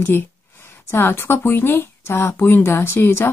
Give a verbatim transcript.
기. 자, 투가 보이니? 자, 보인다. 시작.